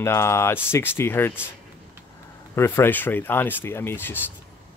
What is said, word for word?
uh, sixty hertz refresh rate. Honestly, I mean, it's just